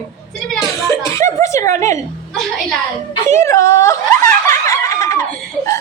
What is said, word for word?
Sino pinakababa? Siyempre si Ronel. Ilan? Hero!